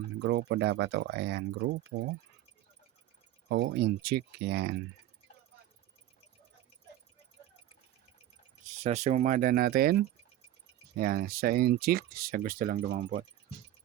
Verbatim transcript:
Grupo dapat to. Ayan, grupo. O inchik. Yan. Sa sumada natin. Yan, sa inchik. Sa gusto lang dumampot.